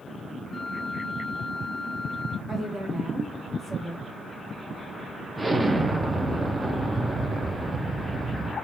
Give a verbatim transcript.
Are you there now? So